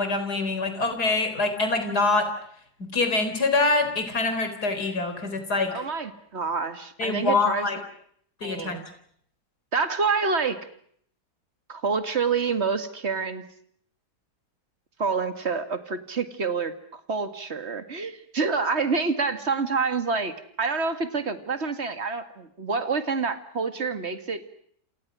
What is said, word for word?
like I'm leaving, like okay, like and like not give in to that, it kind of hurts their ego because it's like, oh my gosh, they want like the attention. That's why like culturally most Karens fall into a particular culture. I think that sometimes like I don't know if it's like a that's what I'm saying, like I don't what within that culture makes it